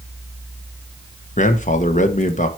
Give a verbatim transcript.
Grandfather read me about